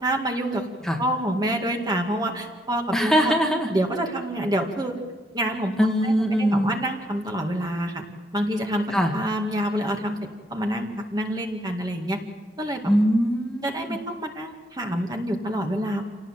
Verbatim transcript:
ห้ามมายุ่งกับค่พ่อะ ของแม่ด้วยนะ เพราะว่าพ่อกับแม่ก็ เดี๋ยวก็จะทำงาน เดี๋ยว คืองานของพอื่อกับแม่จะไม่ได้แบบว่าม ๆ นั่งทำตลอดเวลาอะค่ะ บางทีจะทำกับค่คะ วามยาวไปเลย เอาทำเสร็จก็มานั่งพักนั่งเล่นกัน อะไรอย่างเงี้ย ก็เลยแบอืบ จะได้ไม่ม ต้องมานั่งถามกันอยู่ตลอดเวลา